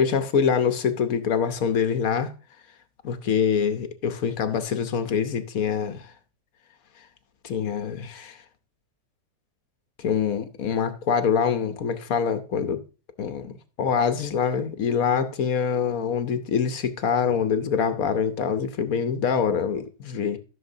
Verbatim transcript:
Eu já fui lá no setor de gravação deles lá, porque eu fui em Cabaceiras uma vez e tinha, tinha, tinha um, um aquário lá, um, como é que fala? Quando, um oásis lá, e lá tinha onde eles ficaram, onde eles gravaram e tal, e foi bem da hora ver.